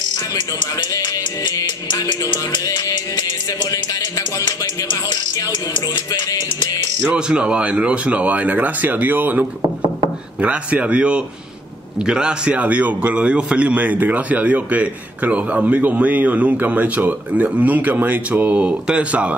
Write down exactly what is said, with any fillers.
A mí no me hable de este, a mí no me hable de este. Se ponen careta cuando ven que bajo la que hay un flow diferente. Yo le voy a decir una vaina, le voy a decir una vaina. Gracias a Dios, no, gracias a Dios, gracias a Dios, que lo digo felizmente. Gracias a Dios que, que los amigos míos nunca me han hecho, nunca me han hecho, ustedes saben.